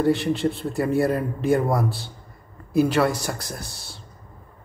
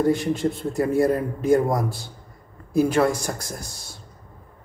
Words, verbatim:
relationships with your near and dear ones. Enjoy success.